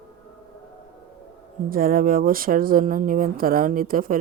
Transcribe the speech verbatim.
যারা ব্যবসার জন্য নেবেন তারাও নিতে পারেন।